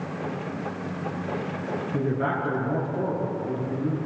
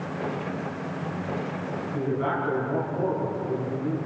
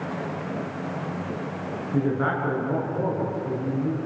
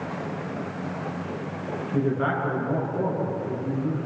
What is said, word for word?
Either back or more forward.